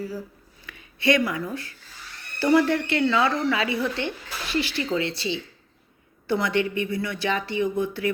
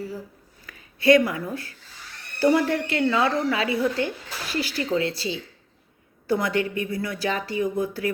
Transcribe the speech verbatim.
হে মানুষ, তোমাদেরকে নর ও নারী হতে সৃষ্টি করেছি। তোমাদের বিভিন্ন জাতি ও গোত্রে